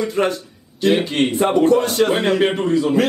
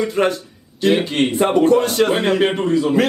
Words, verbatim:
subconsciously